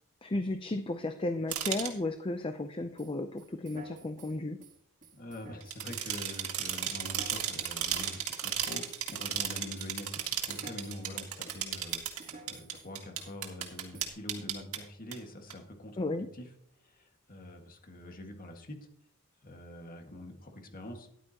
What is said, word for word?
plus utile pour certaines matières ou est-ce que ça fonctionne pour, heu, pour toutes les matières confondues? Heu, bah, c'est vrai que que dans mon époque, heu, heureusement la méthodologie a cette sécurité, mais nous voilà, on perdait, heu heu, trois-quatre heures, heu, de de philo, de maths d'affilée et ça, c'est un peu Oui. contre-productif. Heu, parce que j'ai vu par la suite, heu, avec mon propre expérience